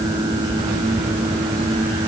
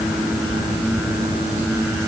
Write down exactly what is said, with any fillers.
(no speech)